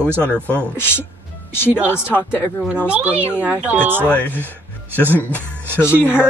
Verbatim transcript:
always on her phone. She, she does what? talk to everyone else no, but me, I feel it's like. It's like, she doesn't, she doesn't She heard